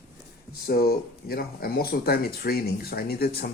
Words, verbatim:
So, you know, and most of the time it's raining, so I needed some